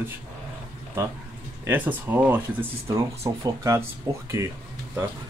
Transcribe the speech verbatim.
Tá? Essas rochas, esses troncos são focados por quê? Tá?